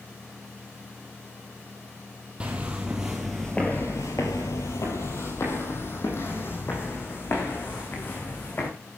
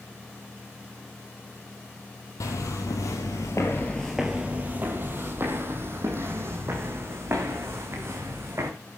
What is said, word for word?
(no speech)